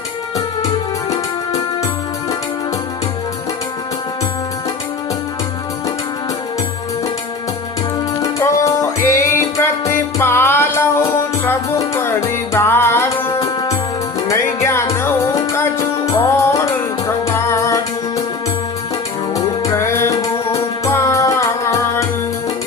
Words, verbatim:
परिवार नहीं ज्ञानों कछु और खबर